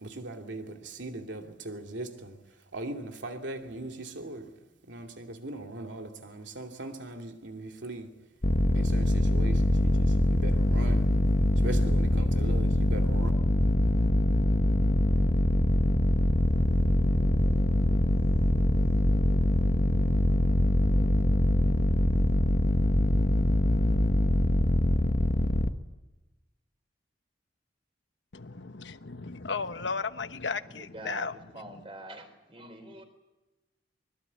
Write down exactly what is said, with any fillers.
But you got to be able to see the devil, to resist him, or even to fight back and use your sword. You know what I'm saying? Because we don't run all the time. Some Sometimes you, you flee in certain situations. You just you better run, especially when it comes to lust. You better run. Oh Lord, I'm like, he got kicked out. His phone died. You need